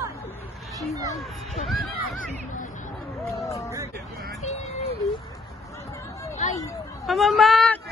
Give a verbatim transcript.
She wants to. Hi, Mama.